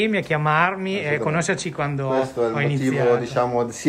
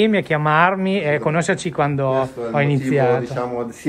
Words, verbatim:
Mi a chiamarmi e conoscerci quando ho iniziato. Motivo, diciamo,